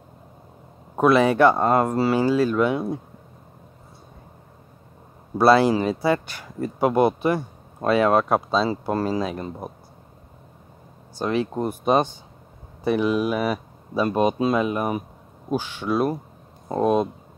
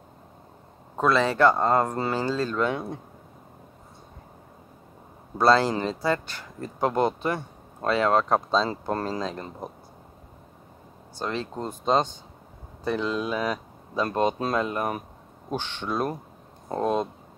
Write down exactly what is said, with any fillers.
kollega av min lillebror ble invitert ut på båttur, og jeg var kaptein på min egen båt. Så vi koste oss til den båten mellom Oslo og